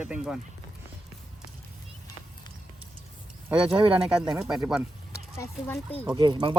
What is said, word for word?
แต่งก่อนเราจะใช้เวลาในการแต่งไม่แปดสิบวันแปดสิบวันปีโอเคบาง